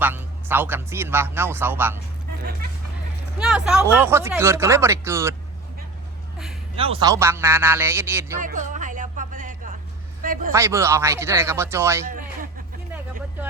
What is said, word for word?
บังเสากันซีนวะเงาเสาบังเงาเสาโอ้คนสิเกิดก็เลยบ่ได้เกิดเงาเสาบังนานาแลเอ็นเอ็นอยู่ไฟเบอร์เอาให้แล้วปั๊บไปได้ก่อนไฟเบอร์เอาให้จิตได้กับบ่จอย